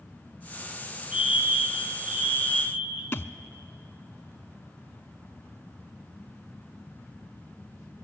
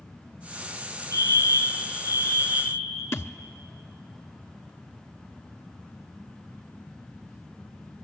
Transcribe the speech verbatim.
(no speech)